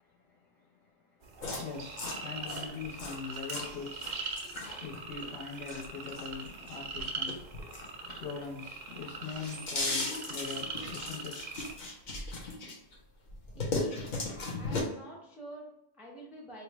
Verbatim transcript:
Yes, I'm wondering from whether to if we find a reputable artisan. Florence is known for leather, isn't it? I am not sure I will be buying